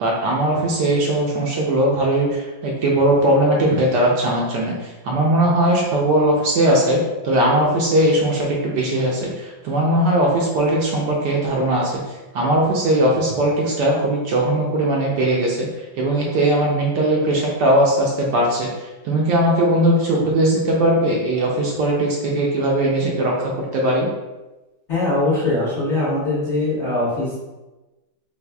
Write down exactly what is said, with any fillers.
But আমার অফিসে এই সকল সমস্যাগুলো ভালোই একটি বড় প্রবলেমেটিক হয়ে দাঁড়াচ্ছে আমার জন্য। আমার মনে হয় সকল অফিসে আছে, তবে আমার অফিসে এই সমস্যাটা একটু বেশি আছে। তোমার মনে হয় অফিস পলিটিক্স সম্পর্কে ধারণা আছে। আমার অফিসে এই অফিস পলিটিক্সটা খুবই জঘন্য পরিমাণে বেড়ে গেছে এবং এতে আমার মেন্টালি প্রেশারটাও আস্তে আস্তে বাড়ছে। তুমি কি আমাকে বন্ধু কিছু উপদেশ দিতে পারবে এই অফিস পলিটিক্স থেকে কিভাবে নিজেকে রক্ষা করতে পারি? হ্যাঁ, অবশ্যই। আসলে আমাদের যে অফিস